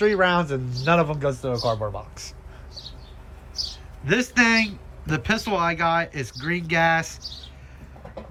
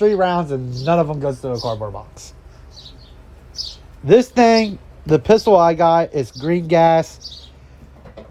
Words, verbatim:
three rounds and none of them goes through a cardboard box. This thing, the pistol I got, is green gas.